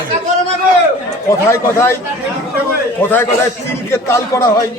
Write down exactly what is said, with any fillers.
কথায় কথায় কথায় কথায় তিলকে তাল করা হয়।